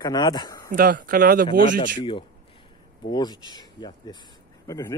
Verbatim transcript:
Kanada. Da, Kanada, Kanada Božić. Bio. Božić, ja, yes.